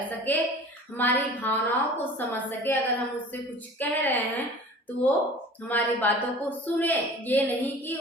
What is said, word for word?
सके, हमारी भावनाओं को समझ सके। अगर हम उससे कुछ कह रहे हैं तो वो हमारी बातों को सुने, ये नहीं कि